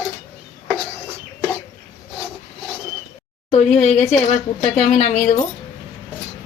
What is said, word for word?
তৈরি হয়ে গেছে, এবার পুরটাকে আমি নামিয়ে দেবো।